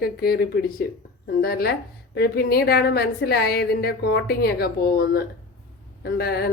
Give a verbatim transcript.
കയറി പിടിച്ചു. എന്തല്ലേ പിന്നീടാണ് മനസ്സിലായത് ഇതിൻ്റെ കോട്ടിങ് ഒക്കെ പോകുന്നത്. എന്താ